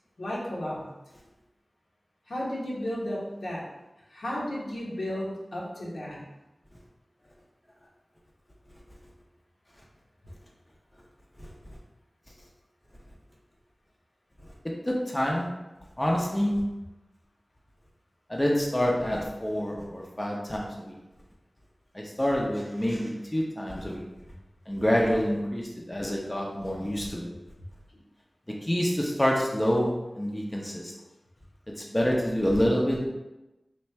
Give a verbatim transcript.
Like a lot. How did you build up that? How did you build up to that? It took time. Honestly, I didn't start at four or five times a week. I started with maybe two times a week and gradually increased it as I got more used to it. The key is to start slow and be consistent. It's better to do a little bit